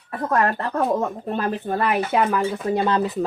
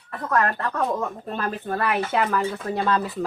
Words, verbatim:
Ako karanta ako, huwag ko kung mamis malay. Siya man gusto niya mamis malay.